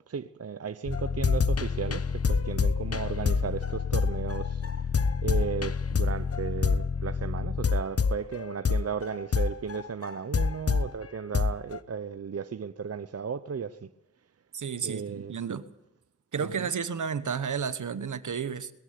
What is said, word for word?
Sí, eh, hay cinco tiendas oficiales que pues tienden como a organizar estos torneos eh, durante las semanas. O sea, puede que una tienda organice el fin de semana uno, otra tienda el, el día siguiente organiza otro y así. Sí, sí, eh, entiendo. Sí. Creo que esa sí es una ventaja de la ciudad en la que vives.